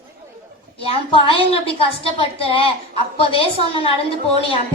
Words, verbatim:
என் பாயங்க அப்படி கஷ்டப்படுத்துற, அப்பவே சொன்ன நடந்து போனி.